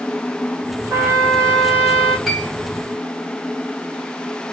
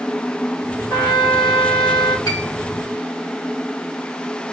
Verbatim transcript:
(no speech)